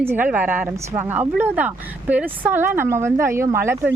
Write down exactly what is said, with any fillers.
வர ஆரம்பிச்சுவாங்க. அவ்வளோதான். பெருசாலாம் நம்ம வந்து ஐயோ மழை பெஞ்சு